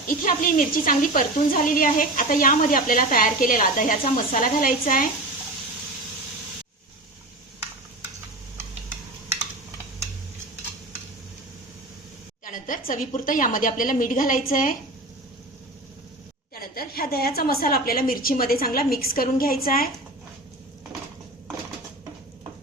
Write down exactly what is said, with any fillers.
इथे आपली मिरची चांगली परतून झालेली आहे। आता यामध्ये आपल्याला तयार केलेला दह्याचा मसाला घालायचा आहे। त्यानंतर चवीपुरतं यामध्ये आपल्याला मीठ घालायचं आहे। त्यानंतर ह्या दह्याचा मसाला आपल्याला मिरचीमध्ये चांगला मिक्स करून घ्यायचा आहे।